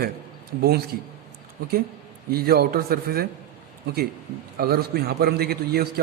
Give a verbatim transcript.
है बोन्स की। ओके, ये जो आउटर सरफेस है, ओके, अगर उसको यहाँ पर हम देखें तो ये उसके